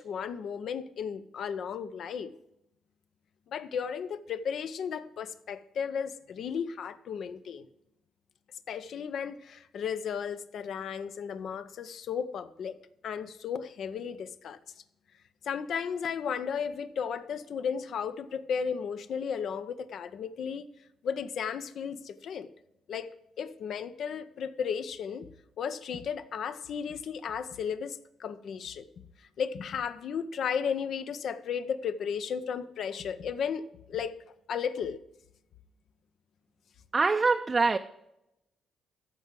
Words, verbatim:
one moment in a long life. But during the preparation, that perspective is really hard to maintain, especially when results, the ranks, and the marks are so public and so heavily discussed. Sometimes I wonder if we taught the students how to prepare emotionally along with academically, would exams feels different? Like if mental preparation was treated as seriously as syllabus completion. Like have you tried any way to separate the preparation from pressure, even like a little? I have tried.